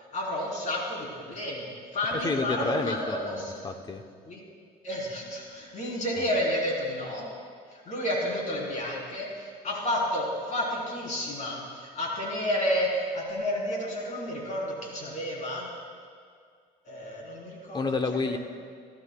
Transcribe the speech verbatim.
avrò un sacco di problemi. Fammi fare dietro eh, infatti. Esatto. L'ingegnere gli ha detto di no, lui ha tenuto le bianche, ha fatto fatichissima a tenere, a tenere dietro, sai che non mi ricordo chi c'aveva, eh, non mi ricordo uno della Williams.